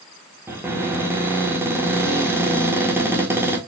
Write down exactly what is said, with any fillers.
(no speech)